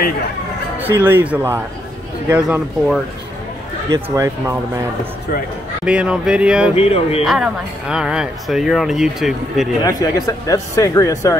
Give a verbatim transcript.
There you go. She leaves a lot. She goes on the porch, gets away from all the madness. That's right. Being on video. Mojito here. I don't mind. All right, so you're on a YouTube video. Actually, I guess that, that's sangria. Sorry.